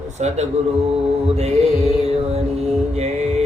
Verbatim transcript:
સદગુરુદેવની જય।